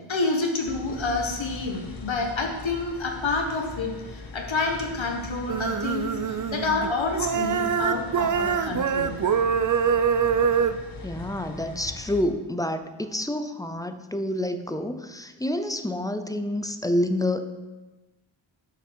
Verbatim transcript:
I use it to do a same, but I think a part of it are trying to control a things that are honestly out of our control. Yeah, that's true, but it's so hard to let go. Even the small things uh, linger